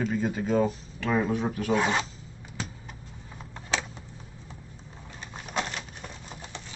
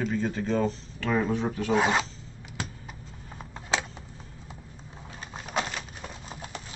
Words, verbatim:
Should be good to go. Alright, let's rip this open.